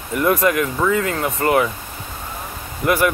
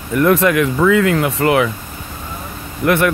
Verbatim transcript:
It looks like it's breathing the floor. Looks like